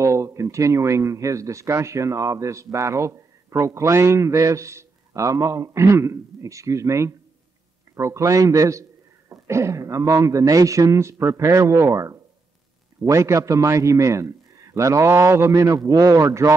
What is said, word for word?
continuing his discussion of this battle, proclaim this among, excuse me, proclaim this among the nations, prepare war, wake up the mighty men, let all the men of war draw